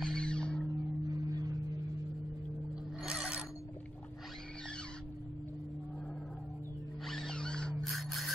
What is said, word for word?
(no speech)